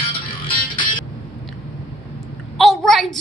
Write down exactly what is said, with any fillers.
All right.